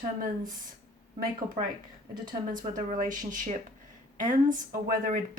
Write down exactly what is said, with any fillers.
determines make or break. It determines whether the relationship ends or whether it